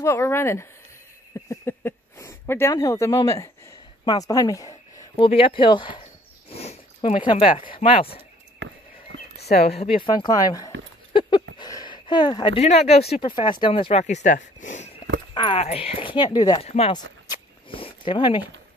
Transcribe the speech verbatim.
What we're running. We're downhill at the moment. Miles behind me. We'll be uphill when we come back. Miles. So it'll be a fun climb. I do not go super fast down this rocky stuff. I can't do that. Miles, stay behind me.